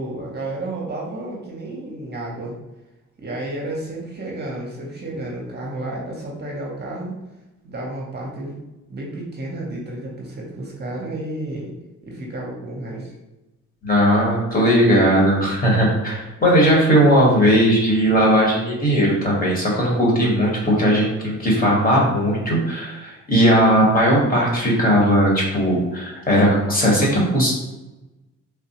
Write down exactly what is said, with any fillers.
A galera rodava que nem água. E aí era sempre chegando, sempre chegando. O carro lá era só pegar o carro, dar uma parte bem pequena de trinta por cento dos caras e, e ficava com o resto. Ah, tô ligado. Mano, eu já fui uma vez de lavagem de dinheiro também, só que eu não curti muito porque a gente tinha que farmar muito e a maior parte ficava, tipo, era sessenta por cento